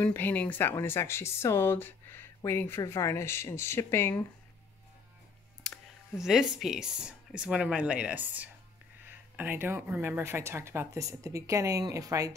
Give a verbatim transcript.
Moon Paintings, that one is actually sold, waiting for varnish and shipping. This piece is one of my latest. And I don't remember if I talked about this at the beginning. If I